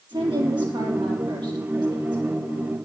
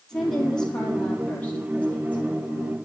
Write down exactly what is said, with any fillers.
Send in this file now.